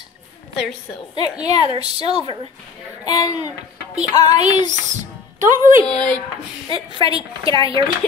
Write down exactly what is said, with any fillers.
They're silver. They're, yeah, they're silver. And the eyes don't really... Uh, Freddy, get out of here.